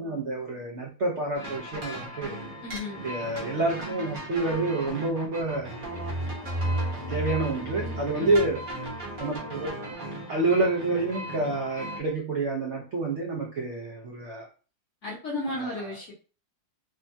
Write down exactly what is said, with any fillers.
அந்த ஒரு நட்பை பாராட்டுற விஷயம் வந்துட்டு எல்லாருக்கும் நட்புங்கிறது ரொம்ப ரொம்ப தேவையான ஒன்று. அது வந்து நமக்கு அலுவலகங்களையும் க கிடைக்கக்கூடிய அந்த நட்பு வந்து நமக்கு ஒரு அற்புதமான ஒரு விஷயம்.